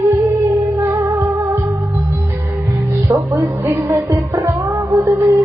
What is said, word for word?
Щоб ви звільнити правду.